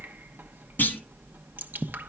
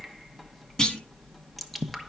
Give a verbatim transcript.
(no speech)